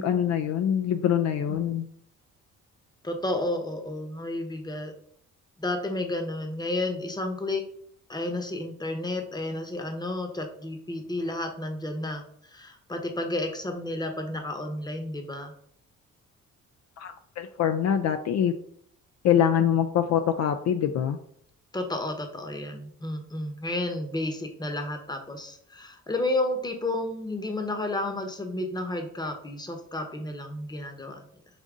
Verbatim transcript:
Ano na yun, libro na yun. Totoo, oo, may bigat. Dati may gano'n, ngayon isang click, ayan na si internet, ayan na si ano, ChatGPT, lahat nandiyan na. Pati pag-e-exam nila 'pag naka-online, 'di ba? Naka-Google form na, dati kailangan mo magpa-photocopy, 'di ba? Totoo, totoo 'yan, mm. Ngayon basic na lahat tapos alam mo yung tipong hindi mo na kailangan mag-submit ng hard copy, soft copy na lang ginagawa nila.